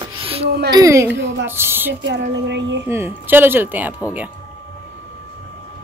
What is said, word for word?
लो मैं देख लो, आपसे प्यारा लग रहा है ये। चलो चलते हैं, आप हो गया।